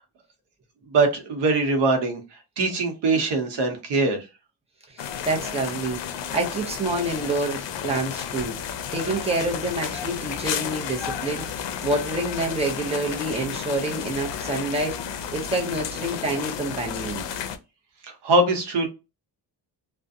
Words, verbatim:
but very rewarding, teaching patience and care. That's lovely. I keep small indoor plants too. Taking care of them actually teaches me discipline. Watering them regularly, ensuring enough sunlight. It's like nurturing tiny companions. Hobbies too